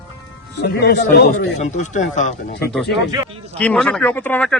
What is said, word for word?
ਸੰਤੁਸ਼ਟ ਸੰਤੁਸ਼ਟ ਹੈ ਇਨਸਾਫ ਤੇ ਨਹੀਂ ਸੰਤੁਸ਼ਟ ਕੀ ਮਸਲਾ ਪਿਓ ਪੁੱਤਰਾਂ ਦਾ